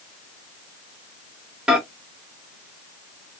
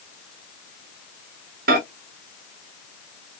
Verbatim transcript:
(no speech)